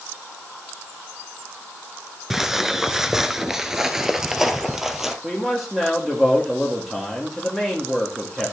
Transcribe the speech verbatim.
We must now devote a little time to the main work of Kepler.